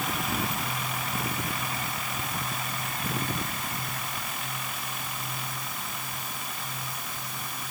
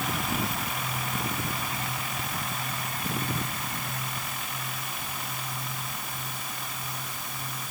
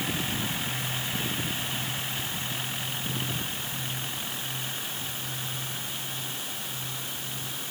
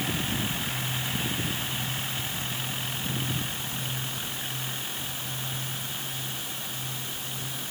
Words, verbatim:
(no speech)